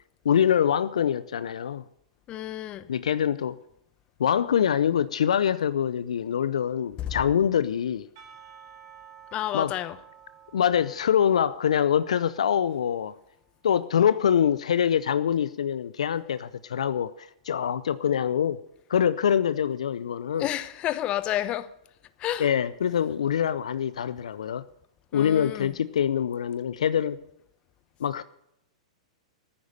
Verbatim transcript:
우리는 왕권이었잖아요. 음, 근데 걔들은 또 왕권이 아니고 지방에서 그 저기 놀던 장군들이 아, 막 맞아요. 마다 서로 막 그냥 얽혀서 싸우고 또 더 높은 세력의 장군이 있으면 걔한테 가서 절하고 쪽쪽 그냥 그런 그런 거죠, 그죠? 일본은. 맞아요. 예, 그래서 우리랑 완전히 다르더라고요. 우리는 음, 결집돼 있는 문화면은 걔들은 막